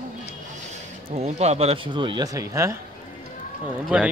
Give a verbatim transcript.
ਹੁਣ ਤਾਂ ਬਰਫ਼ ਸ਼ੁਰੂ ਹੋਈ ਆ ਸਹੀ ਹੈ ਹੁਣ ਬੜੀ